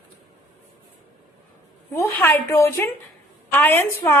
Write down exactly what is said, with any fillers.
वो hydrogen ions